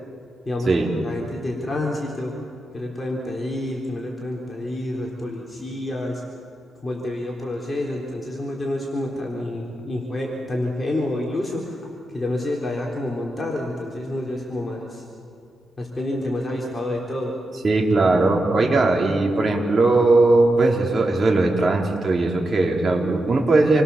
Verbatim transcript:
digamos, Sí, agentes de tránsito, qué le pueden pedir, qué no le pueden pedir, los policías, como el debido proceso. Entonces uno ya no es como tan, in- injue- tan ingenuo o iluso, que ya no se la deja como montar, entonces uno ya es como más, más pendiente, más avispado de todo. sí, claro. Oiga, y por ejemplo, pues eso, eso de lo de tránsito y eso que, o sea, uno puede ser